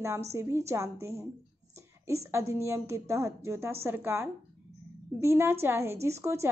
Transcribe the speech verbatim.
नाम से भी जानते हैं। इस अधिनियम के तहत जो था सरकार बिना चाहे जिसको चाहे